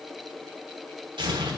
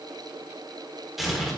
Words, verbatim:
(no speech)